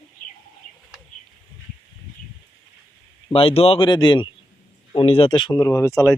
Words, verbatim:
ভাই দোয়া করে দিন উনি যাতে সুন্দরভাবে চালাইতে